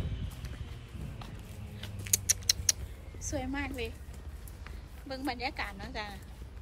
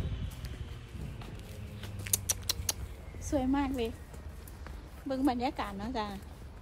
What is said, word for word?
สวยมากเลยเบิ่งบรรยากาศเนาะจ้า